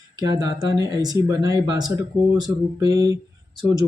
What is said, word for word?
क्या दाता ने ऐसी बनाई बासठ कोस रुपये सो जो